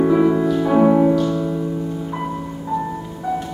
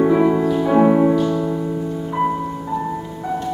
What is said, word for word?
(no speech)